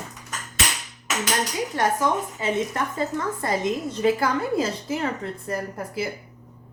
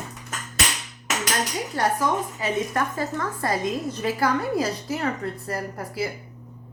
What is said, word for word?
Et malgré que la sauce, elle est parfaitement salée, je vais quand même y ajouter un peu de sel parce que